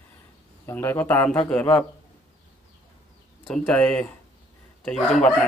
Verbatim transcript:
อย่างไรก็ตามถ้าเกิดว่าสนใจจะอยู่จังหวัดไหน